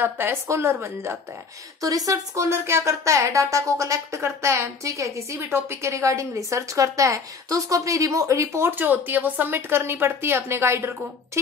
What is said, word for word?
जाता है, स्कॉलर बन जाता है। तो रिसर्च स्कॉलर क्या करता है, डाटा को कलेक्ट करता है, ठीक है, किसी भी टॉपिक के रिगार्डिंग रिसर्च करता है, तो उसको अपनी रिपोर्ट जो होती है वो सबमिट करनी पड़ती है अपने गाइडर को, ठीक